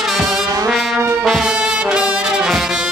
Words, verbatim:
(no speech)